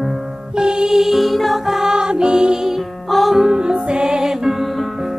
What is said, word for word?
日の神温泉